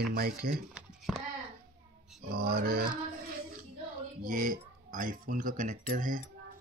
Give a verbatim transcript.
Mic है और ये आईफोन का कनेक्टर है।